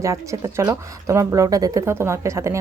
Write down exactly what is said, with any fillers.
যাচ্ছে। তো চলো তোমরা ব্লগটা দেখতে থাও, তোমাকে সাথে নিয়ে